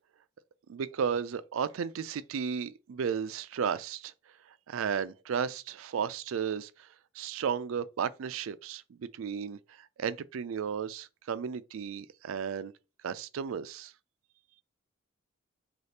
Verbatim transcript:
because authenticity builds trust, and trust fosters stronger partnerships between entrepreneurs, community, and customers.